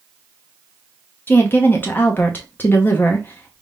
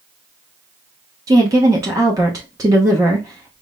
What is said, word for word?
She had given it to Albert to deliver,